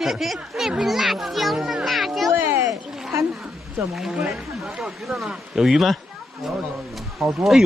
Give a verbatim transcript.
那不是辣椒吗？辣椒。对，看怎么会？有鱼吗？好多。哎呦。